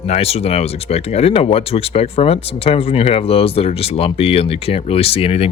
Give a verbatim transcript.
nicer than I was expecting. I didn't know what to expect from it. Sometimes when you have those that are just lumpy and you can't really see anything